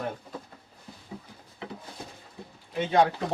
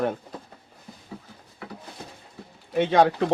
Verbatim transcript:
এই যে আরেকটু